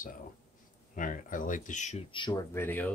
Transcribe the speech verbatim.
So, all right, I like to shoot short videos.